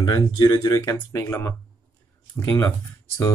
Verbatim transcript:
run zero zero cancel பண்ணிக்கலாமா ஓகேங்களா. So